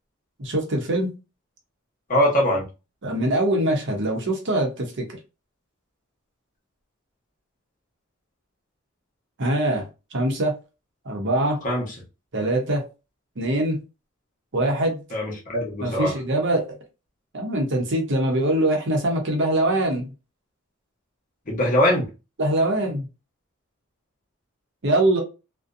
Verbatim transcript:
شفت الفيلم؟ اه طبعا. من أول مشهد لو شفته هتفتكر. ها، خمسة، أربعة، خمسة. ثلاثة، اتنين، واحد. لا مش عارف مفيش بصراحة. إجابة. يا عم أنت نسيت لما بيقول له إحنا سمك البهلوان. البهلوان. بهلوان. يلا.